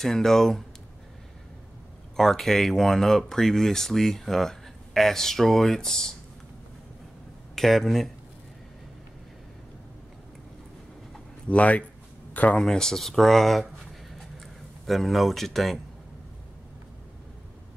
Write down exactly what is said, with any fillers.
Nintendo arcade one up previously, uh, Asteroids cabinet. Like, comment, subscribe. Let me know what you think.